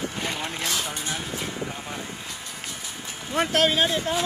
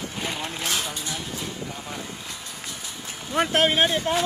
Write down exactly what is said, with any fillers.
One time,